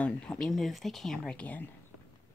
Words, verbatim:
Let me move the camera again.